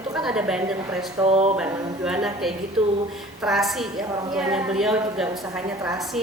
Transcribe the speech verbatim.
Itu kan ada Bandeng Presto, Bandeng Juana kayak gitu, terasi ya orang tuanya yeah. beliau juga usahanya terasi.